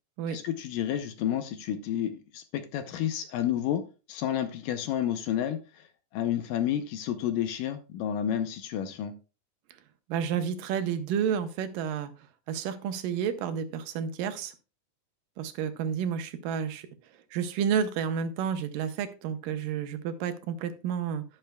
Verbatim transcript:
Qu'est-ce Oui. que tu dirais justement si tu étais spectatrice à nouveau, sans l'implication émotionnelle, à une famille qui s'auto-déchire dans la même situation? Bah, j'inviterais les deux en fait à à se faire conseiller par des personnes tierces parce que comme dit, moi je suis pas je je suis neutre et en même temps j'ai de l'affect donc heu, je je peux pas être complètement, heu